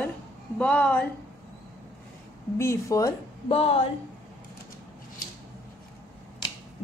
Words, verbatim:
ball. B for ball.